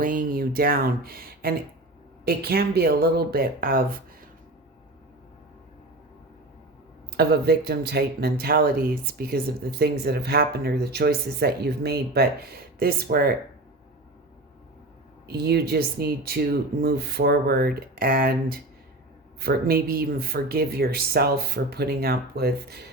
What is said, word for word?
weighing you down. And it can be a little bit of, of a victim type mentality. It's because of the things that have happened or the choices that you've made. But this where you just need to move forward and for maybe even forgive yourself for putting up with